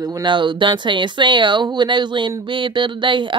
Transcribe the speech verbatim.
You know, Dante and Sam, when they was in bed the other day,